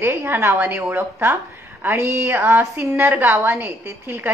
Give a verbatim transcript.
ह्या नावाने ओळखता आणि सिन्नर गावाने तेथील